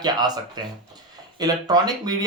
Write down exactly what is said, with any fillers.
क्या आ सकते हैं। Electronic media